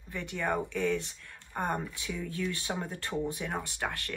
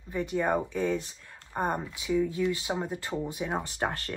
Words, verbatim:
video is um, to use some of the tools in our stashes.